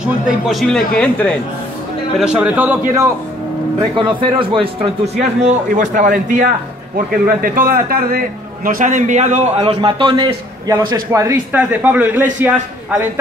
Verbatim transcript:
Resulta imposible que entren, pero sobre todo quiero reconoceros vuestro entusiasmo y vuestra valentía, porque durante toda la tarde nos han enviado a los matones y a los escuadristas de Pablo Iglesias a alentar